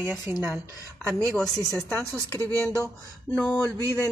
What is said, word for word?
final. Amigos, si se están suscribiendo, no olviden